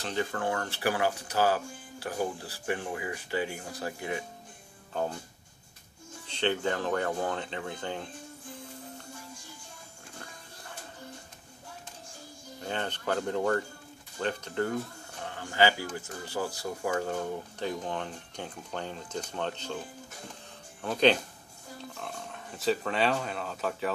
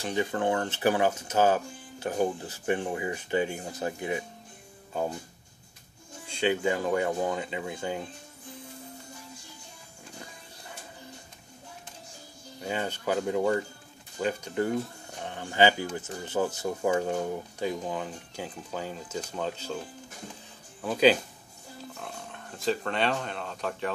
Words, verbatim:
some different arms coming off the top to hold the spindle here steady once I get it all shaved down the way I want it and everything. Yeah, it's quite a bit of work left to do. Uh, I'm happy with the results so far though. Day one, can't complain with this much, so I'm okay. Uh, that's it for now, and I'll talk to y'all.